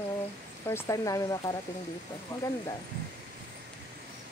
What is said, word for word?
So, first time namin makarating dito. Ang ganda.